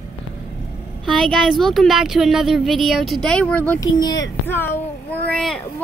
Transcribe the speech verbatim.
Hi guys, welcome back to another video. Today we're looking at, so we're at